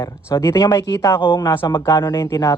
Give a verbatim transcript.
So dito nyo makikita kung nasa magkano na yung tinatawag